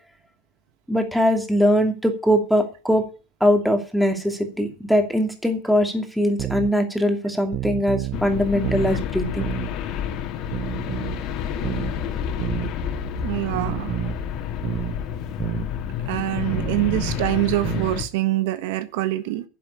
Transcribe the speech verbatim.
but has learned to cope, up, cope out of necessity. That instinct caution feels unnatural for something as fundamental as breathing. Yeah, and in these times of worsening the air quality,